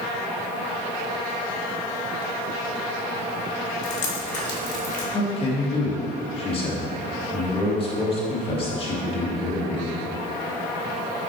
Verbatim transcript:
What can you do? She said, and the girl was forced to confess that she could do very little.